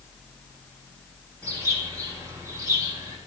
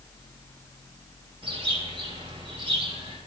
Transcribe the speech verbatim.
(no speech)